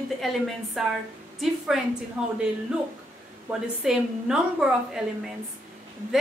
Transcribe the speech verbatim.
the elements are different in how they look, but the same number of elements,